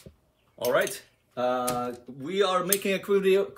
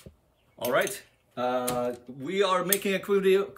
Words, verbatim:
All right, uh, we are making a quick video,